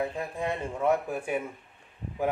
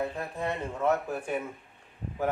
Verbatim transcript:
แท้ๆหนึ่งร้อยเปอร์เซ็นต์